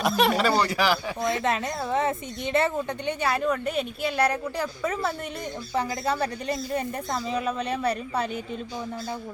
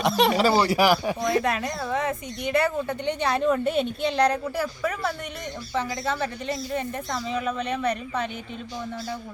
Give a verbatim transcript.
അങ്ങനെ പോയതാണ്. അപ്പൊ സിജിയുടെ കൂട്ടത്തില് ഞാനും ഉണ്ട്. എനിക്ക് എല്ലാരെ കൂട്ടി എപ്പോഴും വന്നതിൽ പങ്കെടുക്കാൻ പറ്റത്തില്ല, എങ്കിലും എന്റെ സമയമുള്ള പോലെ ഞാൻ വരും. പാലിയേറ്റീവിൽ പോകുന്നതുകൊണ്ടാണ്